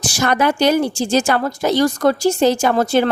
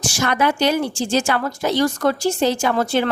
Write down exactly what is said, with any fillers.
সাদা তেল নিচ্ছি, যে চামচটা ইউজ করছি সেই চামচের